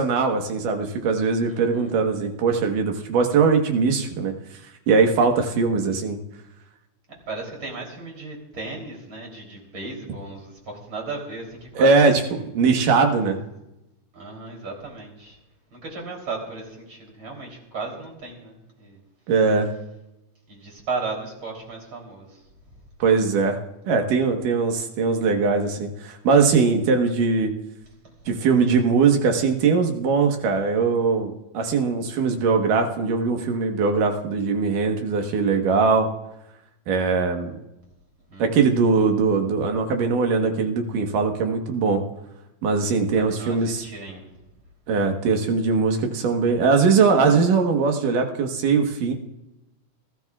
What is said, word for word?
assim, sabe? Eu fico às vezes me perguntando assim, poxa vida, o futebol é extremamente místico, né? E aí falta filmes, assim. É, parece que tem mais filme de tênis, né? De, de beisebol, uns esportes nada a ver, assim, que É, quase. tipo, nichado, né? Aham, exatamente. Nunca tinha pensado por esse sentido. Realmente, quase não tem, né? É, E, e disparado o esporte mais famoso. pois é. É, tem, tem uns, tem uns legais, assim. Mas, assim, em termos de, de filme de música, assim, tem uns bons, cara. Eu, assim, uns filmes biográficos. Eu vi um filme biográfico do Jimi Hendrix, achei legal. Aquele Uhum. do, do, do... Eu não acabei não olhando aquele do Queen, falam que é muito bom. Mas, assim, tem os Não filmes... assisti ainda. É, tem os filmes de música que são bem. Às vezes eu, às vezes eu não gosto de olhar porque eu sei o fim.